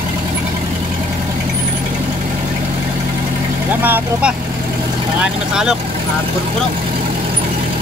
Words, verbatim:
Yan mga tropa, panganim na salok at puno-puno.